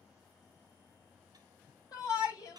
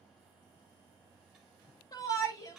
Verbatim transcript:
Who are you?